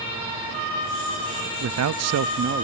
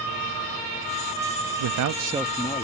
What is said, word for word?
without self-knowledge.